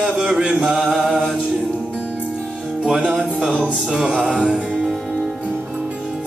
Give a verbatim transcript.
Never imagined when I felt so high.